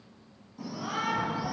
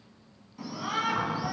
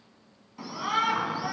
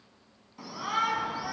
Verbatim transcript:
(no speech)